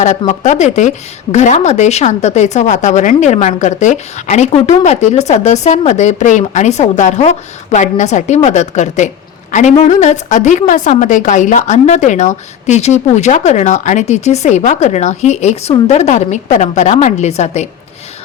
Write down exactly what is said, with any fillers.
सकारात्मकता देते, घरामध्ये शांततेचं वातावरण निर्माण करते आणि कुटुंबातील सदस्यांमध्ये प्रेम आणि सौहार्द वाढण्यासाठी मदत करते। आणि म्हणूनच अधिक मासामध्ये गायीला अन्न देणं, तिची पूजा करणं आणि तिची सेवा करणं ही एक सुंदर धार्मिक परंपरा मानली जाते।